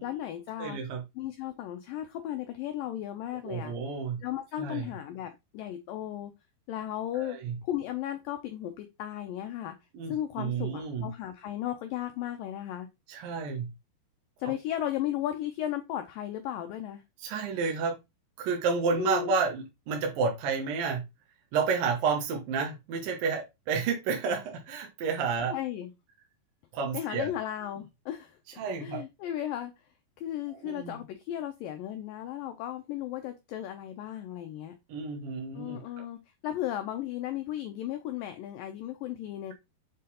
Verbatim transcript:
แล้วไหนจะใช่เลยครับ มีชาวต่างชาติเข้ามาในประเทศเราเยอะมากโอเล้โฮ อะ แล้วมาสใชร้างปัญหา่ แบบใหญ่โต แล้วใช่ ผู้มีอำนาจก็ปิดหูปิดตา อย่างเงี้ยค่ะ ซอื้อึ่งความสุขอะเราฮือ หาภายนอกก็ยากมากเลยนะคะ ใช่ จคะไปรับ เที่ยวเรายังไม่รู้ว่าที่เที่ยวนั้นปลอดภัยหรือเปล่าด้วยนะ ใช่เลยครับ คือกังวลอืม มากว่า มันจะปลอดภัยไหมอะ? เราไปหาความสุขนะ ไม่ใช่ไป ห ไป ไปหา ไปหา ใช่ ไปหความเาเรสี่ย องหาราว ใช่ครับ ใช่ไหมคะ คือ คอืือเราจะออกม ไปเที่ยวเราเสียเงินนะ แล้วเราก็ไม่รู้ว่าจะเจออะไรบ้าง อะไรอย่างเงี้ย อือฮึ อืครัม บ ๆ แล้วเผื่อบางทีนะมีผู้หญิงยิ้มให้คุณแหมะหนึ่ง อา ยิ้มให้คุณทีหนึ่ง